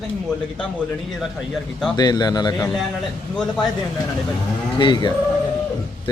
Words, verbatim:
ਨਹੀਂ ਮੁੱਲ ਕੀਤਾ, ਮੁੱਲ ਨਹੀਂ ਇਹਦਾ ਅਠਾਈ ਹਜ਼ਾਰ ਕੀਤਾ। ਦੇਣ ਲੈਣ ਵਾਲਾ ਕੰਮ, ਦੇਣ ਲੈਣ ਵਾਲੇ ਮੁੱਲ ਪਾਏ, ਦੇਣ ਲੈਣ ਵਾਲੇ ਭਾਈ। ਠੀਕ ਹੈ।